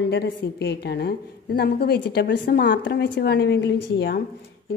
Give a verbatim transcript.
ന്റെ റെസിപ്പി ആയിട്ടാണ്. ഇത് നമുക്ക് വെജിറ്റബിൾസ് മാത്രം വെച്ച് വേണമെങ്കിലും ചെയ്യാം.